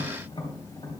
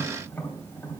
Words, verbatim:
(no speech)